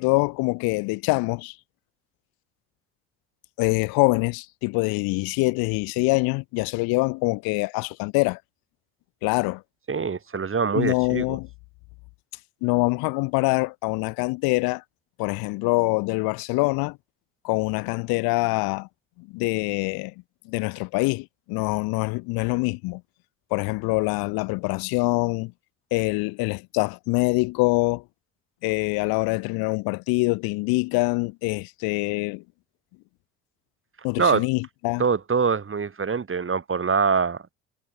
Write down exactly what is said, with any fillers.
¿no? Como que de chamos, eh, jóvenes, tipo de diecisiete dieciséis años, ya se lo llevan como que a su cantera. Claro, Sí, se lo llevan muy de no, chicos. no vamos a comparar a una cantera, por ejemplo, del Barcelona con una cantera de, de nuestro país. No, no es, no es lo mismo. Por ejemplo, la, la preparación, el, el staff médico, eh, a la hora de terminar un partido, te indican, este, No, nutricionista. todo, todo es muy diferente, no por nada.